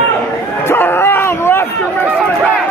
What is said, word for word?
Turn around, left, you're missing.